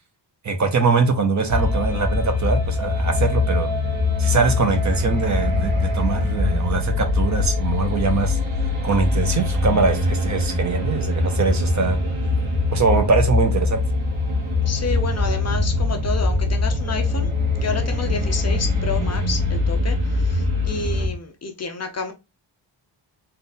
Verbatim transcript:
En cualquier momento, cuando ves algo que vale la pena capturar, pues a- hacerlo, pero si sales con la intención de, de- de tomar eh, o de hacer capturas o algo ya más con intención, su cámara es, es, es genial, ¿eh? Es- hacer eso está, pues me parece muy interesante. Sí, bueno, además como todo, aunque tengas un iPhone, yo ahora tengo el dieciséis Pro Max, el tope, y, y tiene una cámara